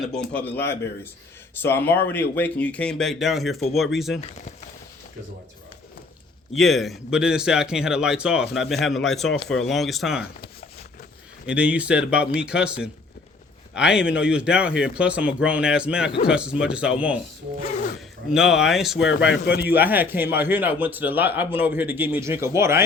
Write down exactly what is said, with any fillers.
in public libraries. So I'm already awake, and you came back down here for what reason? Because the lights are off. Yeah, but then it said I can't have the lights off, and I've been having the lights off for the longest time. And then you said about me cussing. I didn't even know you was down here, and plus I'm a grown-ass man. I can cuss as much as I want. No, I ain't swear right in front of you. I had came out here, and I went to the lot. I went over here to get me a drink of water. I